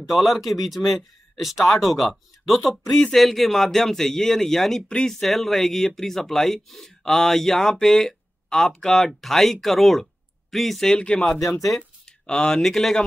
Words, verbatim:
Dollar के बीच में start होगा दोस्तों प्री सेल के माध्यम से। ये यानी प्री सेल रहेगी, ये प्री सप्लाई यहाँ पे आपका ढाई करोड़ प्री सेल के माध्यम से आ, निकलेगा